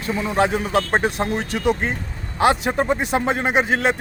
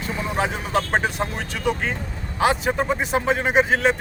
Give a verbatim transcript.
म्हणून राजेंद्र दादा पाटील सांगू इच्छितो की आज छत्रपती संभाजीनगर जिल्ह्यातील